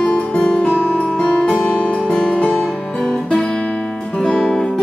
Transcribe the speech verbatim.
(no speech)